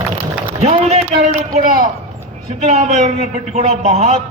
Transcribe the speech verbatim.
ಯಾವುದೇ ಕಾರಣ ಕೂಡ ಸಿದ್ದರಾಮಯ್ಯ ಅವರನ್ನು ಬಿಟ್ಟು ಕೂಡ ಮಹಾ